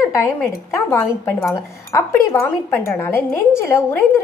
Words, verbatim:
Time எடுத்து vomit பண்ணுவாங்க. அப்படி வாமிட் பண்றனால நெஞ்சில உறைந்து